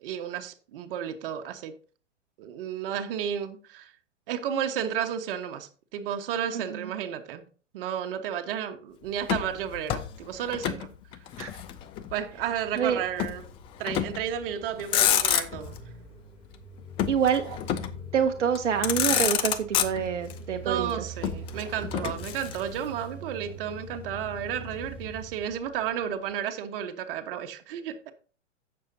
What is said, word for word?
y unas, un pueblito así. No es ni... Es como el centro de Asunción nomás. Tipo, solo el centro, Ujú. imagínate. No, no te vayas ni hasta Barrio Obrero. Tipo, solo el centro. Pues has de Re- recorrer trein- en treinta minutos a pie puedes recorrer todo. Igual, ¿te gustó? O sea, a mí me re gusta ese tipo de, de No, pueblitos. sí, me encantó, me encantó. Yo amaba mi pueblito, me encantaba. Era re divertido, era así. Encima estaba en Europa, no era así un pueblito acá de Paraguay.